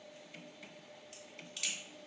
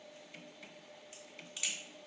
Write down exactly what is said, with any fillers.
(no speech)